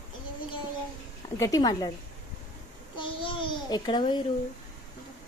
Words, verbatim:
గట్టి మాట్లాడు. ఎక్కడ పోయిరు?